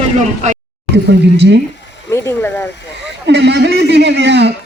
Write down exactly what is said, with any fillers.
கொள்கின்றேன். இந்த மகளிர் தின விழா